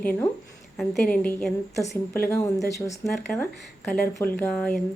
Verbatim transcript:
నేను అంతేనండి, ఎంత సింపుల్గా ఉందో చూస్తున్నారు కదా, కలర్ఫుల్గా ఎంత